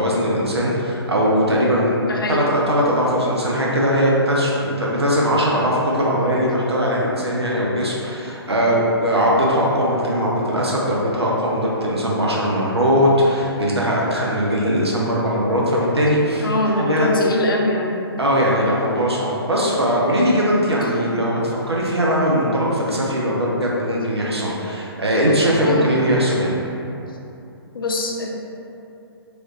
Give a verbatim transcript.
وزن الإنسان أو تقريبًا ده تلات حقيقي. تلات أضعاف وزن الإنسان حاجة كده، هي بتش بت بتزن عشر أضعاف الكتلة العضلية اللي بيحتوي عليها الإنسان يعني أو الجسم. آآ عضتها أقوى بكتير من عضة الأسد، ضربتها أقوى من ضربة الإنسان بعشر مرات، جلدها أتخن من جلد الإنسان بأربع مرات، فبالتالي آه، الموضوع يعني تقيل أوي يعني. آه، يعني لأ الموضوع صعب. بس فقولي لي كده أنتِ يعني لو بتفكّري فيها بقى من منطلق فلسفي لو ده بجد ممكن يحصل، آآ أنتِ شايفة ممكن إيه اللي يحصل يعني؟ بُص